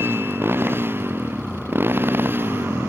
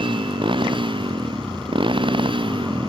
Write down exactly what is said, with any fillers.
(no speech)